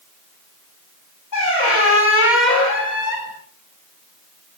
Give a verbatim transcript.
(no speech)